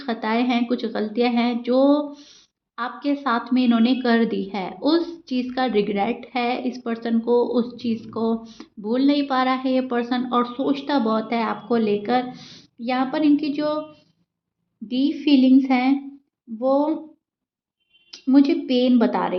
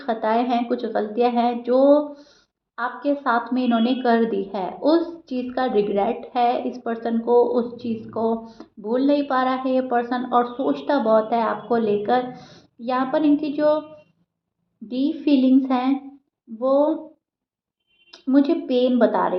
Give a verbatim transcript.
खताएं हैं, कुछ गलतियां हैं जो आपके साथ में इन्होंने कर दी है, उस चीज़ का रिग्रेट है इस पर्सन को, उस चीज़ को भूल नहीं पा रहा है ये पर्सन और सोचता बहुत है आपको लेकर। यहाँ पर इनकी जो डीप फीलिंग्स हैं वो मुझे पेन बता रही